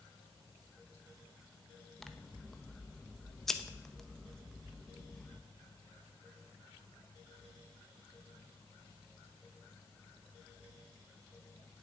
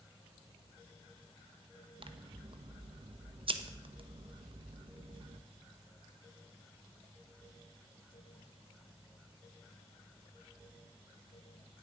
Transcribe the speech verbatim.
(no speech)